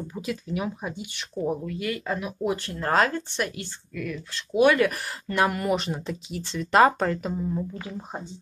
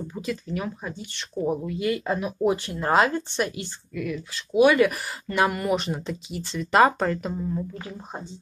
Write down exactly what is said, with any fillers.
будет в нем ходить в школу. Ей оно очень нравится, и в школе нам можно такие цвета, поэтому мы будем ходить